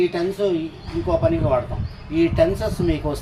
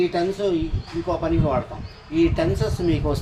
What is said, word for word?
ఈ టెన్స్ ఇంకో పనికి వాడతాం. ఈ టెన్సెస్ మీకు